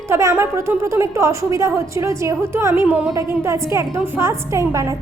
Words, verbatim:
তবে আমার প্রথম প্রথম একটু অসুবিধা হচ্ছিলো, যেহেতু আমি মোমোটা কিন্তু আজকে একদম ফার্স্ট টাইম বানাচ্ছি।